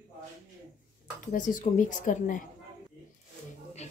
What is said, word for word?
बस इसको मिक्स करना है।